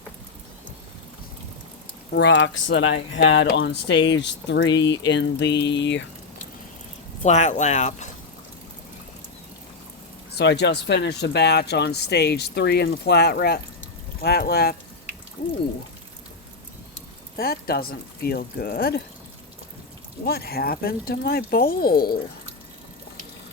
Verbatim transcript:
rocks that I had on stage three in the flat lap. So I just finished a batch on stage three in the flat lap. Flat lap. Ooh, that doesn't feel good. What happened to my bowl?